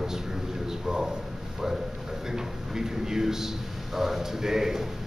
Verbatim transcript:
Scrooge as well. But I think we can use uh, today